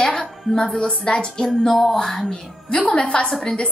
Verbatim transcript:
terra numa velocidade enorme. Viu como é fácil aprender